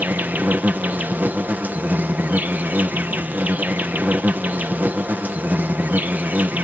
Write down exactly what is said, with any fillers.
(no speech)